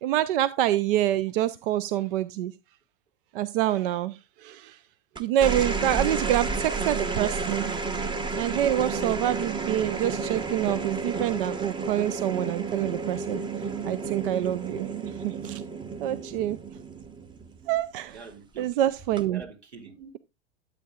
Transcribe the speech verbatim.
Imagine after a year, you just call somebody. As how now. You know, even you can at least you can have texted the person. And hey, what's up? How have you been? Just checking up. It's different than oh, calling someone and telling the person, I think I love you. So cheap. You gotta be It's joking. just You funny. gotta be kidding.